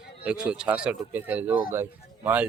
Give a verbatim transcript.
એકસો છાસઠ રૂપિયા થાય. જો ગાય માલ